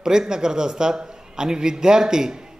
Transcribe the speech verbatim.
प्रयत्न करत असतात आणि विद्यार्थी